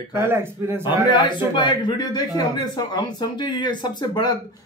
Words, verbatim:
पहला एक्सपीरियंस हमने आज सुबह एक वीडियो देखी, हमने सम, हम समझे ये सबसे बड़ा